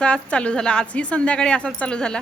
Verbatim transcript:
आज चालू झाला, आजही संध्याकाळी असाच चालू झाला.